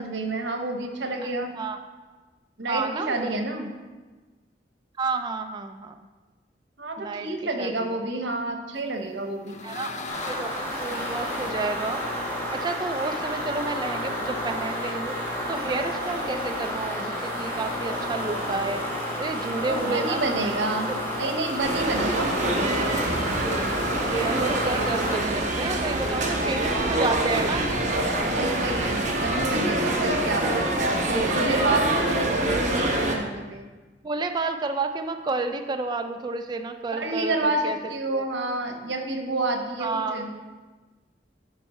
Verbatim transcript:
गई मैं, हाँ वो भी अच्छा लगेगा। हाँ हाँ नाइट की ना वो। शादी है ना। हाँ हाँ हाँ हाँ। हाँ तो नाइट ठीक की लगेगा शादी वो है। भी, हाँ अच्छा ही लगेगा वो भी। है ना, तो काफी कूल ऑफ हो जाएगा। अच्छा तो वो समय चलो मैं लहंगे जब पहन गई हूँ, तो हेयर स्टाइल कैसे करवाऊँ जिससे कि काफी अच्छा लुक आए, तो ये जूड़े वो वूड़े बनी ना। बनेगा, नहीं नहीं बनी बनेगा। तो ऐसे क्या कर सकते हैं, मैं बताऊँ तो फ्रेंड्स भी जाते हैं ना। नहीं नहीं नहीं बनी बनेगा, बस क्या वो खुले बाल नहीं करना मुझे। खुले बाल करवा के मैं कर्ली करवा लूँ थोड़े से ना, कर्ल कर्ली कर करवा फिर कहते सकती हो, हैं। हाँ या फिर वो आती है कुछ हाँ